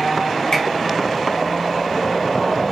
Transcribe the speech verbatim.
(no speech)